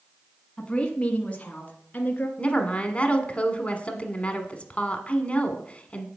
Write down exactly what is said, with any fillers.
A brief meeting was held, and the girl— "Never mind that old cove who has something the matter with his paw. I know. And